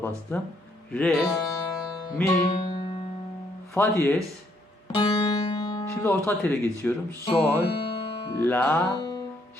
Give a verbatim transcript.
bastım. Re, mi, fa diyez. Şimdi orta tele geçiyorum. Sol, la,